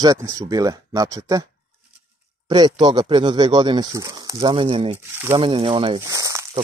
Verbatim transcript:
Žetne su bile načete. Pre toga, pre jedno dve godine su zamenjeni, zamenjen je onaj